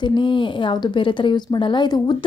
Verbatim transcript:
ಯಾವುದು ಬೇರೆ ಥರ ಯೂಸ್ ಮಾಡಲ್ಲ. ಇದು ಉದ್ದ